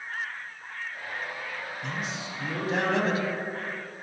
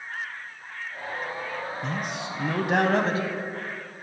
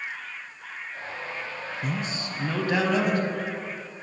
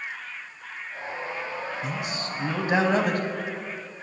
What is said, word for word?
Yes, no doubt of it.